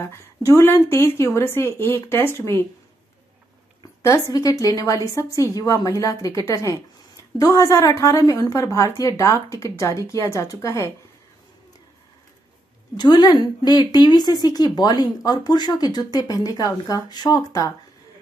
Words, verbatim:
जूलन तेईस की उम्र से एक टेस्ट में दस विकेट लेने वाली सबसे युवा महिला क्रिकेटर हैं। दो हज़ार अठारह में उन पर भारतीय डाक टिकट जारी किया जा चुका है। जूलन ने टीवी से सीखी बॉलिंग और पुरुषों के जूते पहनने का उनका शौक था।